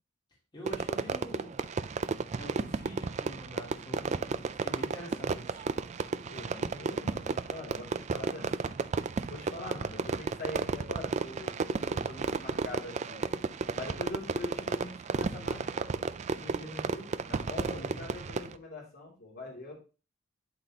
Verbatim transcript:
Eu achei meio, meio difícil de mudar, foi bem interessante. Olha, vou te falar, vou te falar, mano, eu tenho que sair aqui agora, porque eu tô muito marcado aqui. Mas depois eu tive essa parte. Tá bom? Obrigado pela recomendação, pô, valeu.